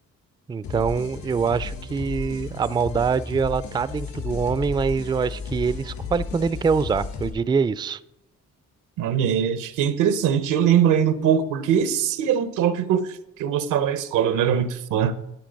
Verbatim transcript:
Então, eu acho que a maldade ela tá dentro do homem, mas eu acho que ele escolhe quando ele quer usar. Eu diria isso. Olha, acho que é interessante. Eu lembro ainda um pouco, porque esse era um tópico que eu gostava na escola, eu não era muito fã.